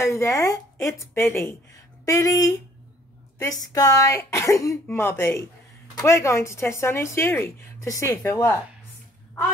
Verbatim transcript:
Hello there, it's Billy. Billy, this guy and Mobby. We're going to test our new Siri to see if it works.